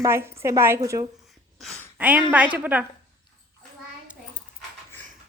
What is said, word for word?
Bye. Say bye, Kuchu. Ayan, bye చెప్పరా.